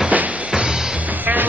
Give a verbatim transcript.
(no speech)